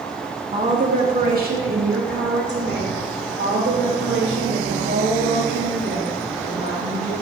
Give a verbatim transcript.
All the reparation in your power to make, all the reparation in all the